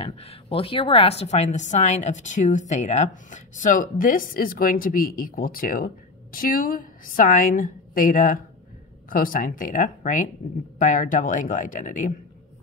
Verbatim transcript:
Well, here we're asked to find the sine of two theta. So this is going to be equal to two sine theta cosine theta, right, by our double angle identity.